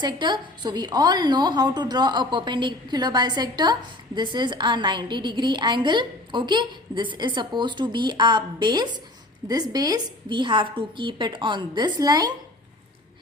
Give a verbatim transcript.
bisector. So we all know how to draw a perpendicular bisector. This is a ninety degree angle. Okay, this is supposed to be our base. This base we have to keep it on this line.